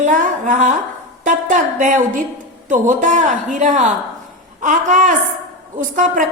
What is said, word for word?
रहा तब तक वह उदित तो होता ही रहा। आकाश उसका